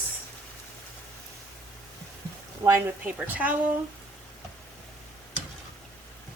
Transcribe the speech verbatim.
lined with paper towel.